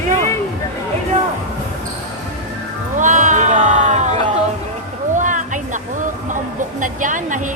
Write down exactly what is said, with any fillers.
Wow! Wow! Ay naku, maumbok na dyan.